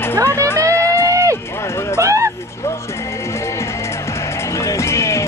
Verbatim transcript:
Johnny!